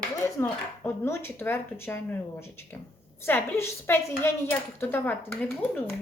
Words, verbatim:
приблизно одну четверту чайної ложечки. Все, більш спецій я ніяких додавати не буду.